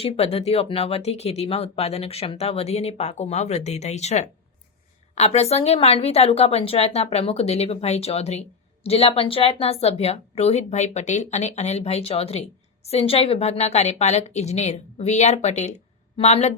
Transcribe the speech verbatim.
પદ્ધતિઓ અપનાવવાથી ખેતીમાં ઉત્પાદન ક્ષમતા વધી અને પાકોમાં વૃદ્ધિ થઈ છે। આ પ્રસંગે માંડવી તાલુકા પંચાયતના પ્રમુખ દિલીપભાઈ ચૌધરી, જિલ્લા પંચાયતના સભ્ય રોહિતભાઈ પટેલ અને અનિલભાઈ ચૌધરી, સિંચાઈ વિભાગના કાર્યપાલક ઇજનેર વી આર પટેલ, મામલતદાર